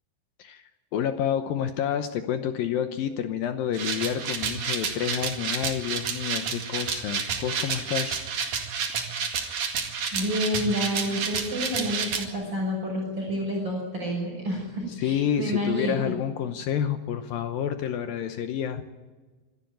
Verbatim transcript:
Hola Pau, ¿cómo estás? Te cuento que yo aquí terminando de lidiar con mi hijo de tres años. Ay, Dios mío, qué cosas. ¿Vos cómo estás? Bien, Brian, pero sé que también estás pasando por los terribles dos tres. Sí, Me si tuvieras imagino. algún consejo, por favor, te lo agradecería.